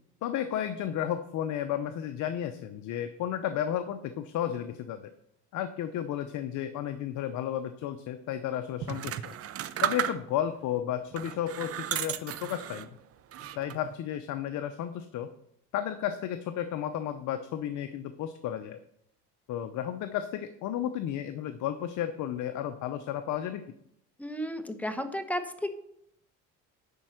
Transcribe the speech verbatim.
তবে কয়েকজন গ্রাহক ফোনে বা মেসেজে জানিয়েছেন যে পণ্যটা ব্যবহার করতে খুব সহজ লেগেছে তাদের। আর কেউ কেউ বলেছেন যে অনেকদিন ধরে ভালোভাবে চলছে, তাই তারা আসলে সন্তুষ্ট। তবে এসব গল্প বা ছবি সহ পোস্ট হিসেবে আসলে প্রকাশ পায়। তাই ভাবছি যে সামনে যারা সন্তুষ্ট তাদের কাছ থেকে ছোট একটা মতামত বা ছবি নিয়ে কিন্তু পোস্ট করা যায়। তো গ্রাহকদের কাছ থেকে অনুমতি নিয়ে এভাবে গল্প শেয়ার করলে আরো ভালো সাড়া পাওয়া যাবে কি? উম গ্রাহকদের কাছ থেকে